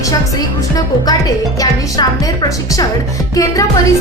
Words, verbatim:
शिक्षक श्री कृष्ण कोकाटे यांनी श्रामनेर प्रशिक्षण केंद्र परिसर